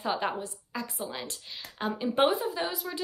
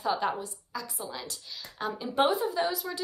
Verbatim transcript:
thought that was excellent. Um, and both of those were